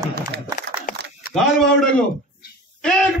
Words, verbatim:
लाल बावड़े को एक